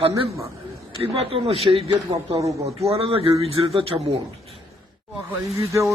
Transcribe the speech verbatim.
ხანებმა კი ბატონო შეიძლება ვავტარო თუ არა და გევიძრე და ჩამოვარდეთ ახლა იმ ვიდეო